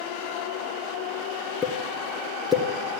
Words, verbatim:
(no speech)